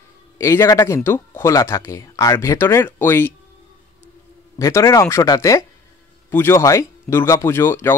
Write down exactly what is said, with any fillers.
এই জায়গাটা কিন্তু খোলা থাকে, আর ভেতরের ওই ভেতরের অংশটাতে পুজো হয়, দুর্গা পুজো